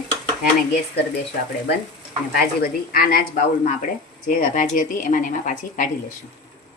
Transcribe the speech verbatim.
આને ગેસ કરી દઈશું આપણે બંધ અને ભાજી બધી આના જ બાઉલમાં આપણે જે ભાજી હતી એમાં ને એમાં પાછી કાઢી લઈશું।